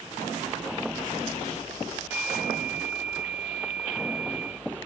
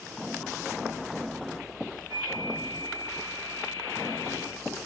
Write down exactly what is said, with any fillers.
(no speech)